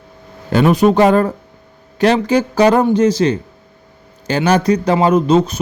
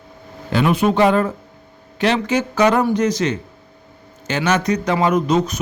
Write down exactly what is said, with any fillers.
એનું શું કારણ? કેમ કે કર્મ જે છે એનાથી તમારું દુઃખ